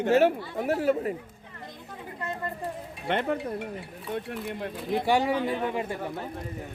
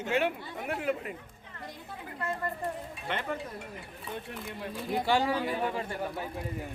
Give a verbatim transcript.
Madam అందరూ నిలబడండి. భయపడతారు మీ కాళ్ళు మీరు భయపడతారు.